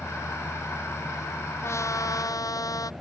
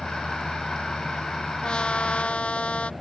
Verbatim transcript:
(no speech)